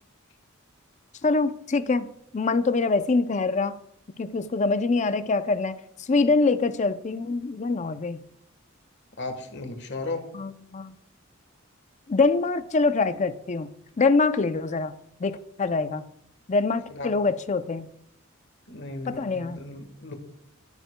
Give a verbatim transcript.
चलो ठीक है। मन तो मेरा वैसे ही नहीं ठहर रहा, क्योंकि उसको समझ ही नहीं आ रहा है क्या करना है। स्वीडन लेकर चलती हूँ या नॉर्वे। आप मतलब श्योर हो? हाँ हाँ। डेनमार्क चलो ट्राई करती हूँ। डेनमार्क ले लो जरा, देखा जाएगा। डेनमार्क के लोग आप अच्छे होते हैं। नहीं नहीं पता नहीं यार। नहीं,